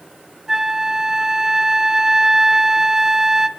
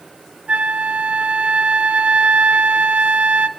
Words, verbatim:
(no speech)